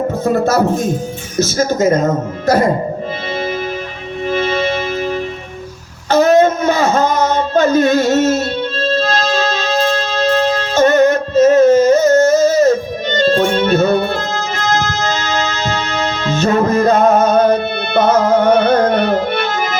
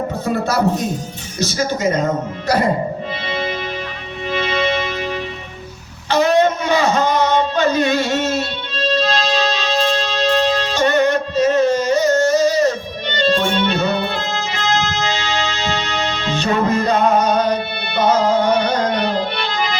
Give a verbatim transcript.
प्रसन्नता होगी, इसलिए तो कह रहा हूं। कहें ओ महाबली ओ बंधु युवराज बाण